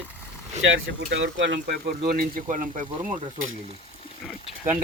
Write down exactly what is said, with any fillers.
चारशे फुटावर कॉलम पाईपवर दोन इंची कॉलम पाईपवर मोटर सोडलेली.